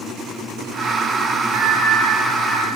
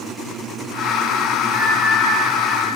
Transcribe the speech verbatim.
(no speech)